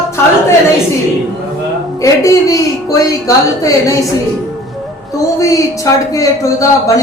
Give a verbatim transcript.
ਥਲ ਤੇ ਨਹੀਂ ਸੀ, ਐਡੀ ਵੀ ਕੋਈ ਗੱਲ ਤੇ ਨਹੀਂ ਸੀ, ਤੂੰ ਵੀ ਛੱਡ ਕੇ ਟੁਰਦਾ ਬਣ